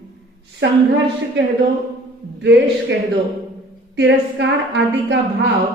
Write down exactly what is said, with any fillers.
संघर्ष कह दो, द्वेष कह दो, तिरस्कार आदि का भाव